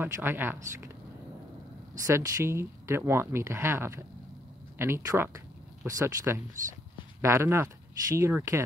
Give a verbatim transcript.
much I asked. Said she didn't want me to have any truck with such things. Bad enough, she and her kin